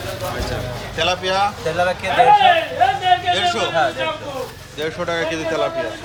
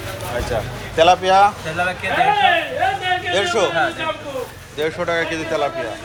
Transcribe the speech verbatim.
আচ্ছা, tilapia tilapia দেড়শো দেড়শো টাকা কেজি তেলাপিয়া।